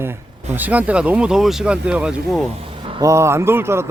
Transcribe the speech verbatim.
네, 시간대가 너무 더울 시간대여가지고 와, 안 더울 줄 알았더니